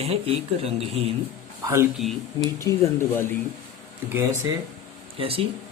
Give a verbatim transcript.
यह एक रंगहीन, हल्की, मीठी गंध वाली गैस है। कैसी?